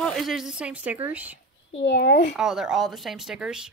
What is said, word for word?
Oh, is it the same stickers? Yeah. Oh, they're all the same stickers?